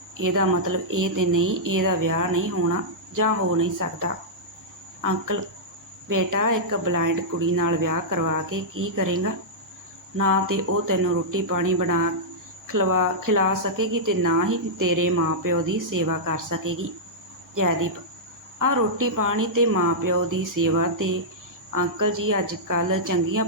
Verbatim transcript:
ਇਹਦਾ ਮਤਲਬ ਇਹ ਤੇ ਨਹੀਂ ਇਹਦਾ ਵਿਆਹ ਨਹੀਂ ਹੋਣਾ ਜਾਂ ਹੋ ਨਹੀਂ ਸਕਦਾ। ਅੰਕਲ ਬੇਟਾ ਇੱਕ ਬਲਾਈਂਡ ਕੁੜੀ ਨਾਲ ਵਿਆਹ ਕਰਵਾ ਕੇ ਕੀ ਕਰੇਗਾ? ਨਾ ਤੇ ਉਹ ਤੈਨੂੰ ਰੋਟੀ ਪਾਣੀ ਬਣਾ ਖਿਲਵਾ ਖਿਲਾ ਸਕੇਗੀ ਤੇ ਨਾ ਹੀ ਤੇਰੇ ਮਾਂ ਪਿਓ ਦੀ ਸੇਵਾ ਕਰ ਸਕੇਗੀ। ਜੈਦੀਪ ਆ ਰੋਟੀ ਪਾਣੀ ਤੇ ਮਾਂ ਪਿਓ ਦੀ ਸੇਵਾ ਤੇ ਅੰਕਲ ਜੀ ਅੱਜ ਕੱਲ੍ਹ ਚੰਗੀਆਂ